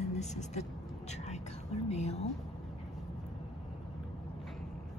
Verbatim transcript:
And this is the tricolor nail.